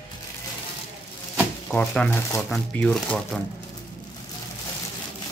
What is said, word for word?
Cotton है, cotton, pure cotton.